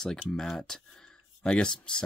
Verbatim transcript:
like matte, I guess